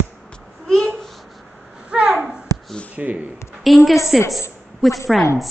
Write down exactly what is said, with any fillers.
with friends. Ruchi. Inga sits with friends.